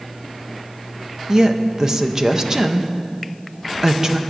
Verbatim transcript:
Yet the suggestion attracted